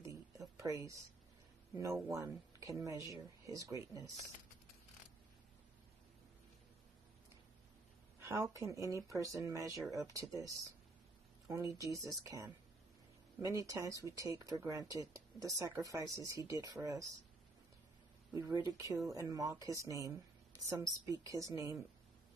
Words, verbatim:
worthy of praise. No one can measure his greatness. How can any person measure up to this? Only Jesus can. Many times we take for granted the sacrifices he did for us. We ridicule and mock his name. Some speak his name